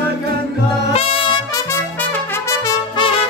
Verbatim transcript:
cantar.